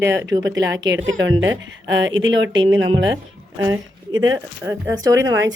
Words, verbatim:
രൂപത്തിലാക്കി എടുത്തിട്ടുണ്ട്. ഇതിലോട്ട് ഇനി നമ്മൾ ഇത് സ്റ്റോറിൽ നിന്ന് വാങ്ങിച്ച